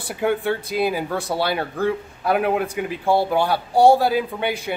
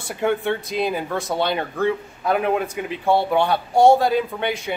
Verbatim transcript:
Coat thirteen and Versaliner group. I don't know what it's going to be called, but I'll have all that information